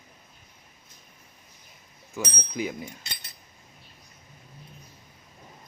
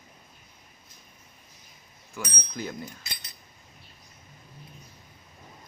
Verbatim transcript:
ส่วนหกเหลี่ยมเนี่ย